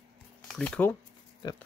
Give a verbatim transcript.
Pretty cool. Got